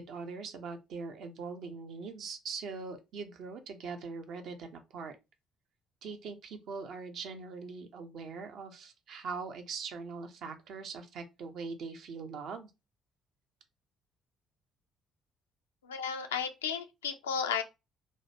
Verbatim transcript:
with others about their evolving needs, so you grow together rather than apart. Do you think people are generally aware of how external factors affect the way they feel love? Well, I think people are